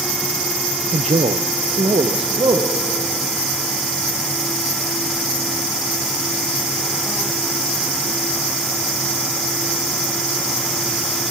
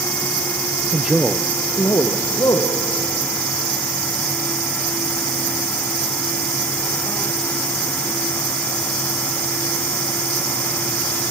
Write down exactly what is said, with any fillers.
Joel, slowly, slowly.